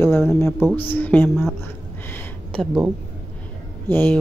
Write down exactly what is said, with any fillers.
Eu levo na minha bolsa, minha mala, tá bom? E aí eu